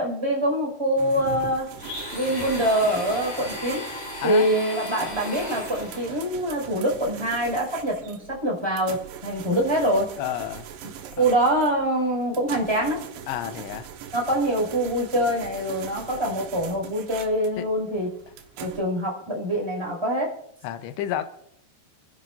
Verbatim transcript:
Bên có một khu bên Wonder ở quận chín. Thì à. bạn bạn biết là quận chín, Thủ Đức, quận hai đã sắp nhập sắp nhập vào thành Thủ Đức hết rồi. À. Khu đó cũng hoành tráng đấy. À thế à? Nó có nhiều khu vui chơi này, rồi nó có cả một tổ hợp vui chơi thế... luôn, thì trường học, bệnh viện này nọ có hết. À thế thế dạ